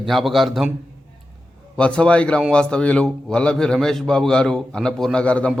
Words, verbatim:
జ్ఞాపకార్థం వత్సవాయి గ్రామ వాస్తవ్యులు వల్లభి రమేష్ బాబు గారు, అన్నపూర్ణ గారు దంపతులు